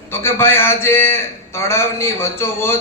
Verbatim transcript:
તો કે ભાઈ આજે તળાવની વચ્ચોવચ